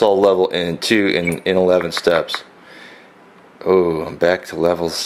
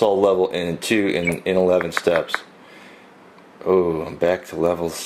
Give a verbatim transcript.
solve level in two in, in eleven steps. Oh, I'm back to levels